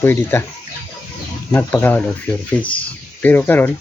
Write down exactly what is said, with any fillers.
pwede ta magpakawal og pure fish. Pero karon